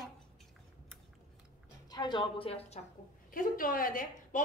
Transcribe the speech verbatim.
잘 저어보세요. 잡고 계속 저어야 돼.